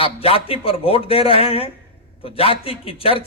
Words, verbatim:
आप जाति पर वोट दे रहे हैं तो जाति की चर्चा